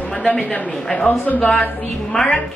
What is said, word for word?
Madami-dami. I also got the Marrakech